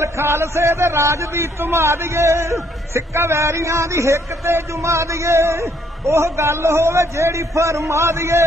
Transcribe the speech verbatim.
खालसे दे राज दी धुमा दईए सिक्का वैरियां दी हिक ते जुमा दईए ओह गल होवे जेड़ी फरमा दईए।